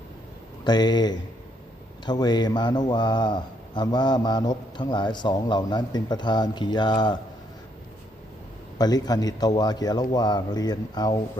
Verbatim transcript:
เตทเวมานวาอันว่ามานพทั้งหลายสองเหล่านั้นเป็นประธานกิยาปริคันหิตวาเกี่ยวระหว่างเรียนเอา